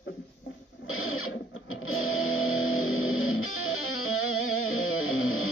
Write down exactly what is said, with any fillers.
(no speech)